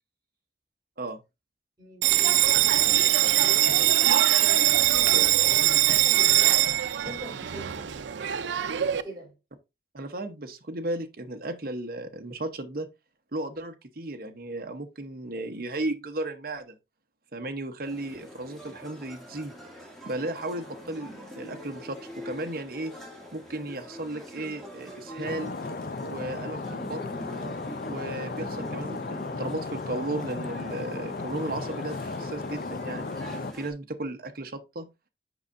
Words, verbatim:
اه. انا فاهمك، بس خدي بالك ان الاكل ال- المشطشط ده له اضرار كتير، يعني ممكن يهيج جدار المعده، فاهماني، ويخلي افرازات الحمض تزيد. فلا، حاولي تبطلي الاكل المشطشط. وكمان يعني ايه، ممكن يحصل لك ايه، اسهال والم في البطن، وبيحصل كمان ممكن اضطرابات في القولون، لان ال- القولون العصبي ده حساس جدا يعني. في ناس بتاكل اكل شطه